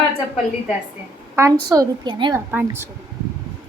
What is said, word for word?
ચપ્પલ લીધા છે પાંચસો રૂપિયા ને એવા પાંચસો